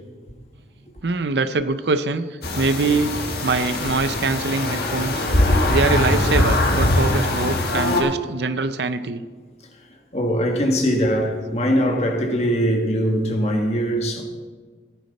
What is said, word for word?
Hmm, that's a good question. Maybe my noise cancelling headphones. They are a lifesaver for focused work and just general sanity. Oh, I can see that. Mine are practically glued to my ears.